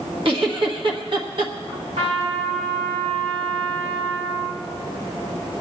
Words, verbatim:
(no speech)